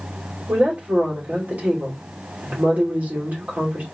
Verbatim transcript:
We left Veronica at the table. Mother resumed her conversation.